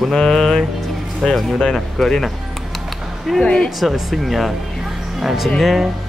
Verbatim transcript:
Bún ơi, đây ở như đây này, cười đi nào. Cười đấy. Trời xinh nhờ. Em xinh nhé.